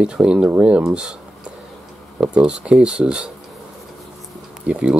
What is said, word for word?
between the rims of those cases. If you